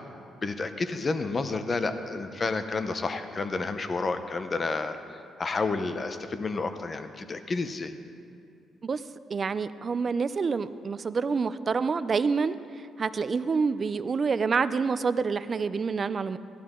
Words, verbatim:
بتتأكدي إزاي إن المصدر ده لأ، فعلًا الكلام ده صح، الكلام ده أنا هامشي وراه، الكلام ده أنا هاحاول أستفيد منه أكتر يعني، بتتأكدي إزاي؟ بُص، يعني هم الناس اللي م مصادرهم محترمة دايمًا هتلاقيهم بيقولوا يا جماعة دي المصادر اللي إحنا جايبين منها المعلومات.